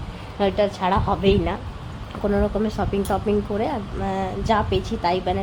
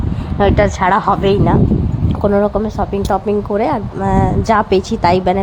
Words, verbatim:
এটা ছাড়া হবেই না। কোনো রকমের শপিং টপিং করে যা পেয়েছি তাই মানে